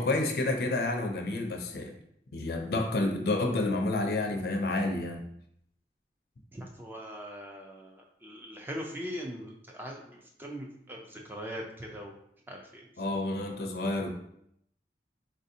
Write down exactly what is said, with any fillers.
كويس كده كده يعني وجميل، بس هي الضجة الضجة اللي معمول عليها يعني فاهم عالي يعني. مش عارف هو الحلو فيه ان عايز- بيفكرني بذكريات كده ومش عارف ايه. اه، وانا انت صغير